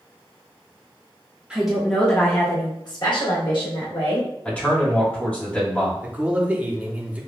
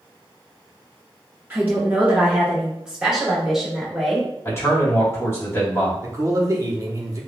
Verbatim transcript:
I don't know that I have any special ambition that way. I turned and walked towards the dead body. The cool of the evening in